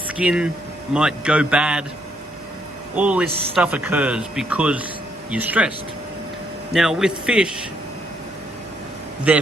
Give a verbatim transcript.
skin might go bad. All this stuff occurs because you're stressed. Now with fish, they're